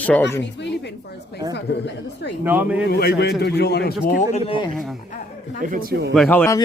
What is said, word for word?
Sergeant. He's really been for us, please. Start to the street. No, I mean, wait, wait, don't you want us walking there? If it's yours. Wait, how